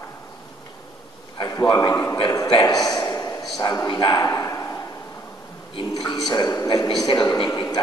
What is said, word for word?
agli uomini perversi, sanguinari, intrisero nel mistero dell'iniquità.